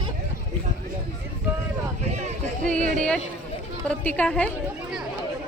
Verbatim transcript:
Three idiot प्रतीक आहे.